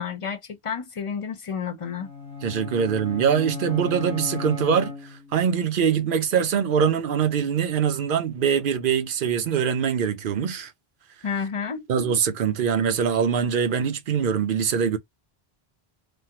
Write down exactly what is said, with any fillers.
Gerçekten sevindim senin adına. Teşekkür ederim. Ya işte burada da bir sıkıntı var. Hangi ülkeye gitmek istersen oranın ana dilini en azından B bir, B iki seviyesinde öğrenmen gerekiyormuş. Hı hı. Biraz o sıkıntı. Yani mesela Almancayı ben hiç bilmiyorum. Bir lisede